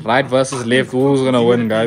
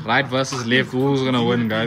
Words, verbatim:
Right versus left, who's gonna win, guys?